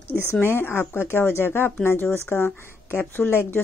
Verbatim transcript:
इसमें आपका क्या हो जाएगा, अपना जो इसका कैप्सूल लाइक जो